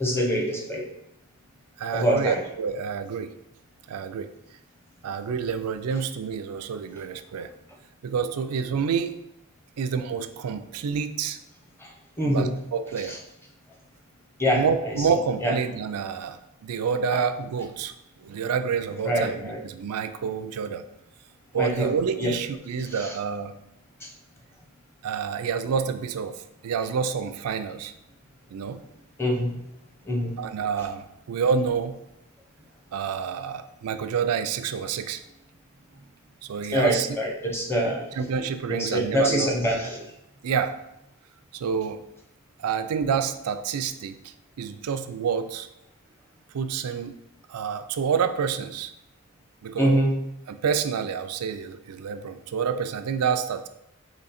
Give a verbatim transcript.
This is the greatest play I of all agree. time. I agree. I agree. I agree. LeBron James to me is also the greatest player because to is for me is the most complete Hmm. basketball player, Yeah, more I more see. Yeah, complete than uh, the other goats, the other greats of all time, right, which right. is Michael Jordan. But the Michael. only Yep. issue is that uh, uh, he has lost a bit of he has lost some finals, you know, Mm-hmm. Mm-hmm. and uh, we all know uh, Michael Jordan is six over six, so he has Right, six right. It's the championship rings it's and the never lost. Mexican battle. Yeah, so I think that statistic is just what puts him uh, to other persons because Mm-hmm. and personally I would say is is LeBron. To other person, I think that stat